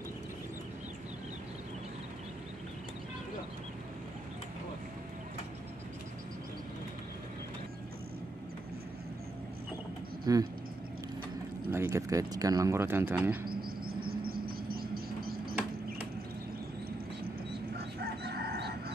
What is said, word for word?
Hmm, lagi kait-kait ikan langgoro teman-teman ya.